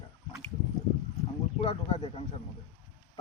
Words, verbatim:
আঙুল পুরা ঢোকা দেয় ক্যান্সার মধ্যে।